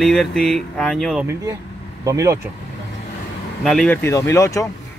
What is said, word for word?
Liberty año dos mil diez, dos mil ocho. Una Liberty dos mil ocho.